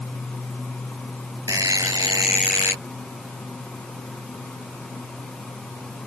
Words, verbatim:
(no speech)